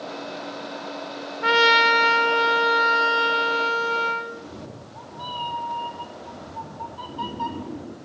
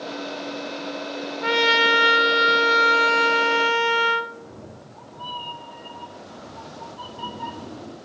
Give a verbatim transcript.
(no speech)